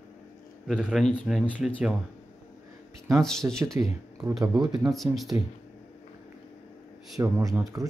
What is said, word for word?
Предохранительная не слетела. пятнадцать шестьдесят четыре. Круто. Было пятнадцать семьдесят три. Все, можно откручивать.